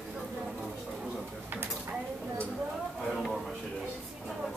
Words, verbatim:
I don't know where my shit is.